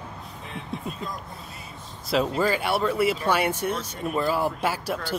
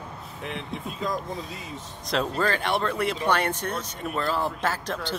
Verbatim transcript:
And if you got one of these, so we're at Albert Lee Appliances, and we're all backed up to